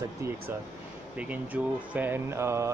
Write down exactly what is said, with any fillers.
सकती है एक साथ, लेकिन जो फ़ैन